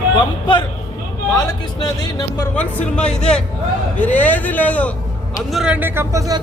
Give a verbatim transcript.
Bumper బాలకృష్ణది number one cinema ఇదే, మీరేది లేదు. అందరూ రండి కంపల్సరీ.